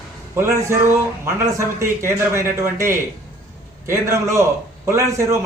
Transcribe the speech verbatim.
పుల్లల చెరువు మండల సమితి కేంద్రమైనటువంటి కేంద్రంలో పుల్లల చెరువు